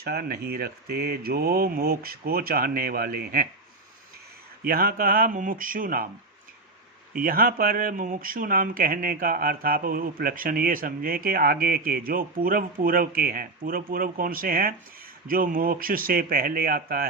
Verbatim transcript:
इच्छा नहीं रखते, जो मोक्ष को चाहने वाले हैं। यहाँ कहा मुमुक्षु नाम। यहाँ पर मुमुक्षु नाम कहने का अर्थ आप उपलक्षण ये समझें कि आगे के जो पूर्व पूर्व के हैं, पूर्व पूर्व कौन से हैं? जो मोक्ष से पहले आता